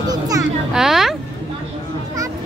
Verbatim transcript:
Pizza. Hah?